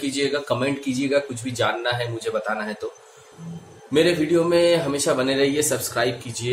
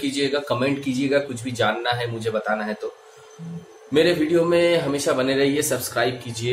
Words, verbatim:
कीजिएगा, कमेंट कीजिएगा, कुछ भी जानना है मुझे बताना है तो। मेरे वीडियो में हमेशा बने रहिए, सब्सक्राइब कीजिए।